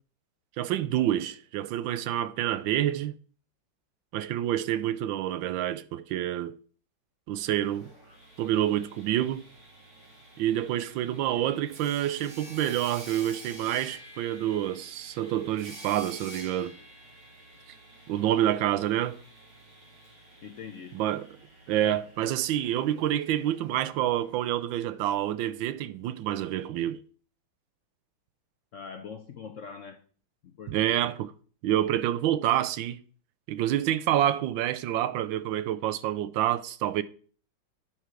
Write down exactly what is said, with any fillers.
Já fui em duas. Já fui no conhecer uma Pena Verde. Mas que não gostei muito não, na verdade, porque, não sei, não combinou muito comigo. E depois fui numa outra que foi, achei um pouco melhor, que eu gostei mais, que foi a do Santo Antônio de Pádua, se eu não me engano. O nome da casa, né? Entendi. Mas, é, mas assim, eu me conectei muito mais com a, com a União do Vegetal. O D V tem muito mais a ver comigo. Ah, é bom se encontrar, né? É, Importante. pô, e eu pretendo voltar, assim. Inclusive, tem que falar com o mestre lá para ver como é que eu posso para voltar, se talvez